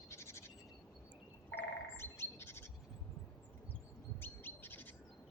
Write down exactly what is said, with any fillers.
(no speech)